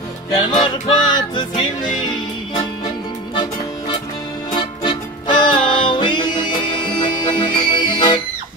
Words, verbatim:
tellement je crois tout ce qui me dit. Oh oui.